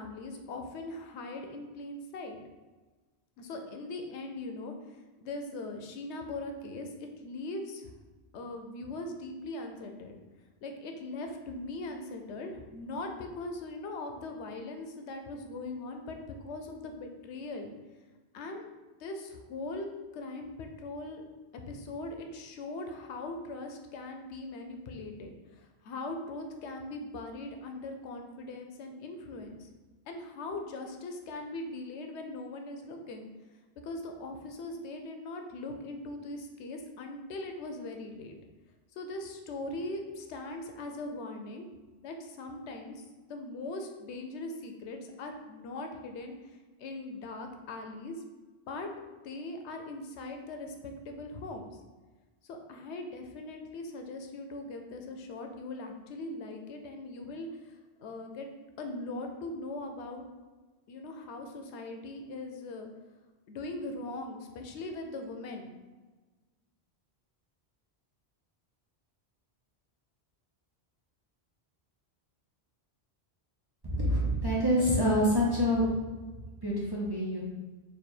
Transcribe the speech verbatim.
families often hide in plain sight. So in the end, you know, this uh, Sheena Bora case, it leaves uh, viewers deeply unsettled. Like it left me unsettled, not because you know of the violence that was going on, but because of the betrayal. And this whole crime patrol episode, it showed how trust can be manipulated, how truth can be buried under confidence and influence, and how justice can be delayed when no one is looking, because the officers, they did not look into this case until it was very late. So this story stands as a warning that sometimes the most dangerous secrets are not hidden in dark alleys, but they are inside the respectable homes. So I definitely suggest you to give this a shot. You will actually like it, and you will uh, get a lot to know about you know how society is uh, doing wrong, especially with the women. That is uh, such a beautiful way you